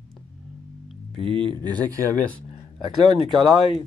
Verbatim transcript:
Puis les écrits à vis. Fait que là, Nikolai,